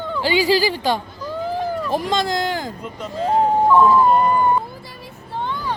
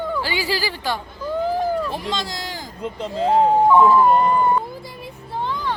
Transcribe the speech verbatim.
아, 이게 제일 재밌다. 엄마는 무섭다며.